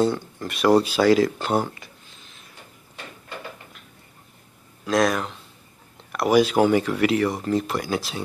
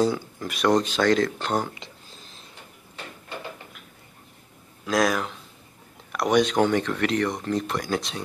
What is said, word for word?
I'm so excited, pumped. Now, I was gonna make a video of me putting the tank